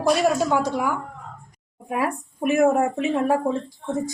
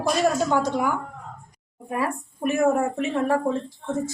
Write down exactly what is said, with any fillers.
கொதி வரட்டும் பார்த்துக்கலாம் ஃப்ரெண்ட்ஸ். புளியோட புளி நல்லா கொதி கொதிச்சு